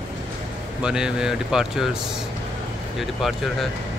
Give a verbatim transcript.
बने हुए डिपार्चर्स, ये डिपार्चर है।